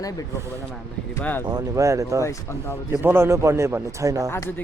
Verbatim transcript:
नै भेट भएको बेलामा हामीलाई हेरि भइहाल्छ। हो नि भइहाल्यो त। यो बनाउनु पर्ने भन्ने छैन।